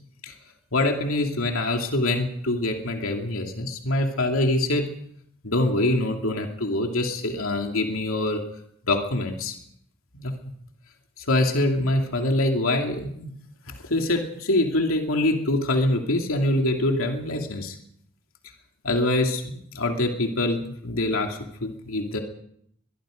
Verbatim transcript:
What happened is when I also went to get my driving license, my father he said, "Don't worry, no, don't have to go. Just uh, give me your documents." Okay. So I said, "My father, like why?" So he said, "See, it will take only two thousand rupees, and you will get your driving license. Otherwise, out there people they'll ask you to give the."